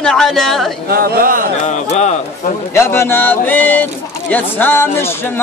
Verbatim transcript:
علي يا بنابيت يا سام الشمال